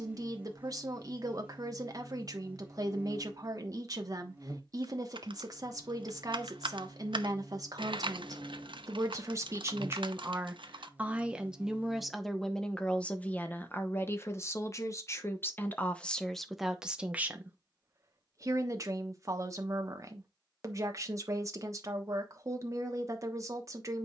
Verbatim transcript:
Indeed, the personal ego occurs in every dream to play the major part in each of them, even if it can successfully disguise itself in the manifest content. The words of her speech in the dream are, "I and numerous other women and girls of Vienna are ready for the soldiers, troops, and officers without distinction." Here in the dream follows a murmuring. Objections raised against our work hold merely that the results of dream